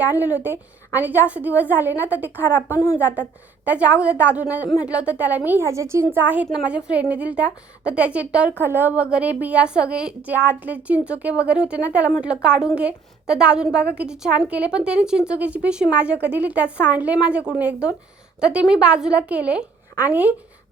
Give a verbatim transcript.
आणलेले होते आणि जास्त दिवस झाले ना तर ते खराब पण होऊन जातात. त्याच्या अगोदर दादूनं म्हटलं होतं त्याला मी ह्या ज्या चिंच आहेत ना माझ्या फ्रेंडने दिल त्या, तर त्याचे टरखलं वगैरे बिया सगळे जे आतले चिंचोके वगैरे होते ना त्याला म्हटलं काढून घे. तर दादून बघा किती छान केले, पण त्याने चिंचोक्याची पिशवी माझ्याकडे दिली, त्यात सांडले माझ्याकडून एक दोन, तर ते मी बाजूला केले आणि